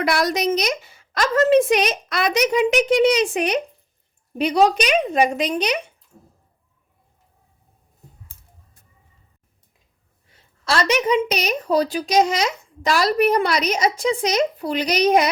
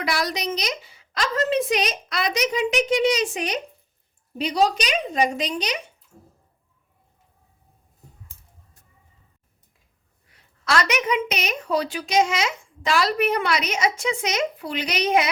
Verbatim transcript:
डाल देंगे। अब हम इसे आधे घंटे के लिए इसे भिगो के रख देंगे। आधे घंटे हो चुके हैं, दाल भी हमारी अच्छे से फूल गई है।